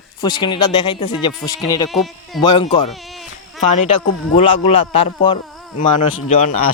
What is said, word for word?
ফুসকুনিটা দেখাইতেছি যে ফুসকুনিটা খুব ভয়ঙ্কর, পানিটা খুব গোলা গোলা। তারপর মানুষজন